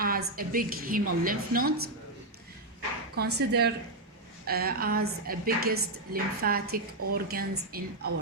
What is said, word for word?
as a big hemal lymph node, considered uh, as the biggest lymphatic organs in our